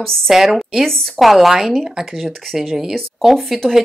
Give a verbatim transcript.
Serum Squalane, acredito que seja isso, com fito